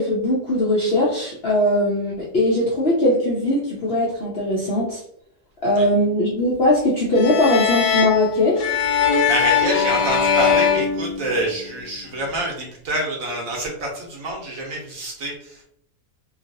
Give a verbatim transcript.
J'ai fait beaucoup de recherches euh, et j'ai trouvé quelques villes qui pourraient être intéressantes. Euh, je ne sais pas, est-ce que tu connais par exemple Marrakech? Marrakech, j'ai entendu parler, mais écoute, euh, je, je suis vraiment un débutant là, dans, dans cette partie du monde, j'ai jamais visité.